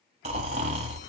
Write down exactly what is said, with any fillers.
(no speech)